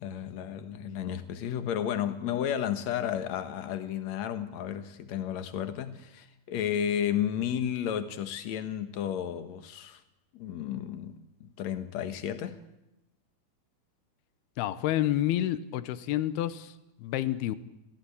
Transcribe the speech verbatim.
la- la- el año específico, pero bueno, me voy a lanzar a, a- a adivinar, un- a ver si tengo la suerte. Eh, mil ochocientos treinta y siete. No, fue en mil ochocientos veintiuno.